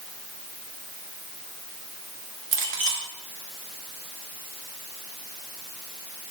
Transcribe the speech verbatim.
(no speech)